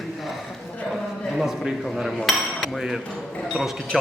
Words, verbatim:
До нас приїхав на ремонт. Ми трошки